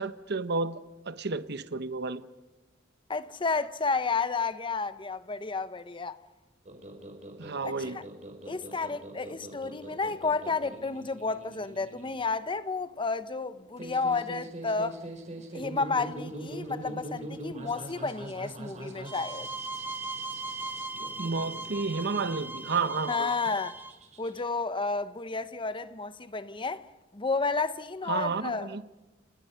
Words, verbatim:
But बहुत अच्छी लगती है स्टोरी वो वाली। अच्छा अच्छा, याद आ गया आ गया, बढ़िया बढ़िया। हाँ वही। अच्छा, इस कैरेक्टर इस स्टोरी में ना एक और कैरेक्टर मुझे बहुत पसंद है, तुम्हें याद है वो अ, जो Stay, बुढ़िया stay, stay, औरत stay, stay, अ, stay, stay, stay. हेमा रुक रुक मालिनी रुक रुक की, रुक मतलब रुक रुक बसंती रुक की रुक हंस मौसी हंस हंस बनी हंस है इस हंस मूवी हंस में हंस। शायद। मौसी हेमा मालिनी की, हाँ हाँ। हाँ, वो जो अ, बुढ़िया सी औरत मौसी बनी है, वो वाला सीन। हाँ और हाँ अ, वही।